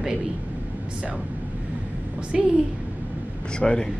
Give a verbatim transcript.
baby. So we'll see. Exciting.